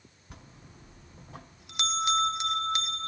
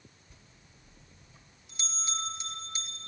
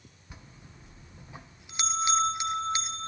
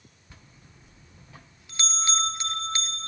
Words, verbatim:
(no speech)